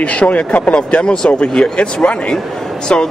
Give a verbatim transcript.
Showing a couple of demos over here. It's running, so